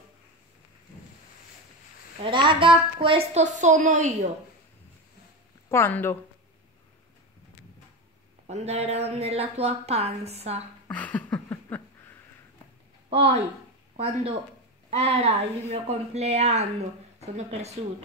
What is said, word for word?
Raga, questo sono io. Quando? Quando ero nella tua panza. Poi, quando era il mio compleanno, sono cresciuto.